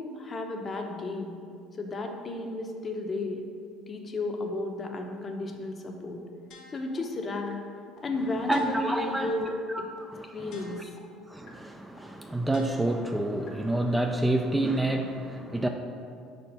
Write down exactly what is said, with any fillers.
have a bad game. So that team is still there, teach you about the unconditional support. So which is rare and valuable in your experience. That's so true. You know, that safety net, it